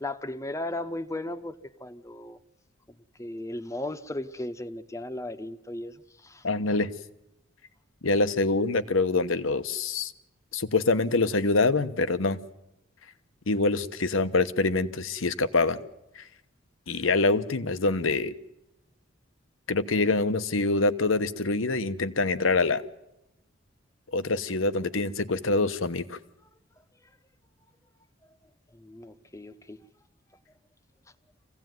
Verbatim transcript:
La primera era muy buena porque cuando como que el monstruo y que se metían al laberinto y eso. Ándale. Y a la segunda, creo, donde los supuestamente los ayudaban, pero no. Igual los utilizaban para experimentos y sí escapaban. Y ya la última es donde creo que llegan a una ciudad toda destruida e intentan entrar a la otra ciudad donde tienen secuestrado a su amigo. Mm, ok, ok.